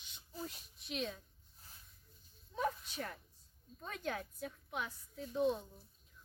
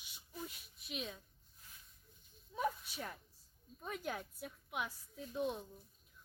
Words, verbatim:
ж ущерть. Мовчать, бояться впасти долу.